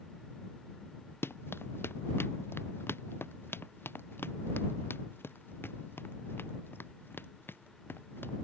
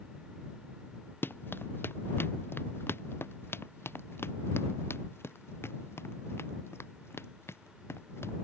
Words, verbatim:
(no speech)